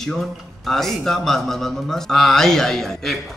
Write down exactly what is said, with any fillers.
hasta más, más, más, más, más. Ahí, ahí, ahí. Epa.